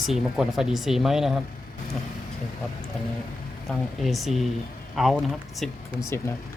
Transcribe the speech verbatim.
ซีมากดไฟ ดี ซี ไหมนะครับโอเคครับตอนนี้ตั้ง เอ ซี out นะครับสิบคูณสิบนะ